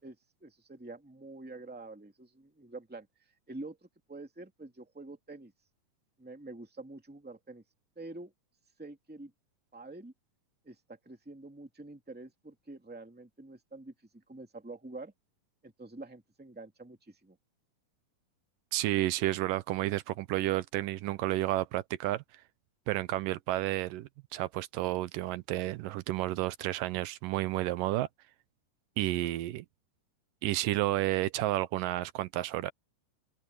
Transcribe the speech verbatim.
es, eso sería muy agradable, eso es un, un gran plan. El otro que puede ser, pues yo juego tenis, me, me gusta mucho jugar tenis, pero sé que el pádel está creciendo mucho en interés porque realmente no es tan difícil comenzarlo a jugar, entonces la gente se engancha muchísimo. Sí, sí, es verdad. Como dices, por ejemplo, yo el tenis nunca lo he llegado a practicar, pero en cambio el pádel se ha puesto últimamente, en los últimos dos, tres años, muy, muy de moda y, y sí lo he echado algunas cuantas horas.